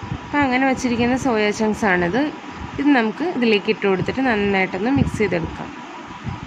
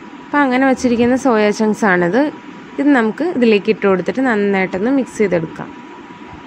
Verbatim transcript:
അപ്പോൾ അങ്ങനെ വെച്ചിരിക്കുന്ന സോയ ചങ്ക്സ് ആണിത്. ഇത് നമുക്ക് ഇതിലേക്ക് ഇട്ട് കൊടുത്തിട്ട് നന്നായിട്ടൊന്ന് മിക്സ് ചെയ്തെടുക്കാം.